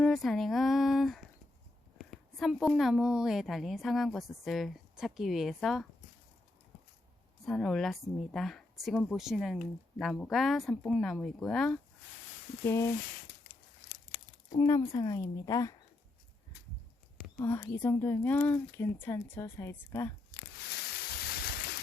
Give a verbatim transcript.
오늘 산행은 삼뽕나무에 달린 상황버섯을 찾기 위해서 산을 올랐습니다. 지금 보시는 나무가 삼뽕나무이고요. 이게 뽕나무 상황입니다. 어, 이 정도면 괜찮죠, 사이즈가.